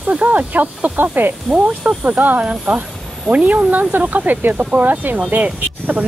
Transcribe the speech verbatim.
つがキャットカフェ、もう一つがなんかオニオンなんちゃらカフェっていうところらしいので、ちょっと